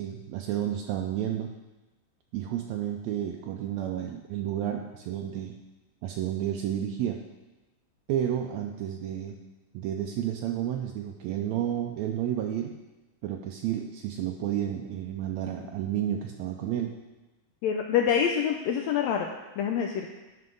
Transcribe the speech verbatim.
hacia dónde estaban yendo y justamente coordinaba el, el lugar hacia donde, hacia donde él se dirigía. Pero antes de, de decirles algo más, les dijo que él no, él no iba a ir, pero que sí, sí se lo podían eh, mandar a, al niño que estaba con él. Y desde ahí eso, eso suena raro, déjame decir.